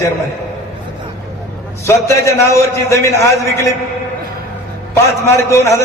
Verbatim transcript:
स्वतःच्या नावावरची जमीन आज विकली पाच मार्च दोन हजार